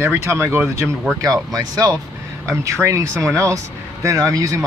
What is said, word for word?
Every time I go to the gym to work out myself, I'm training someone else, then I'm using my